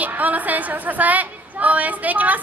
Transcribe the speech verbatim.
大野選手を支え応援していきます。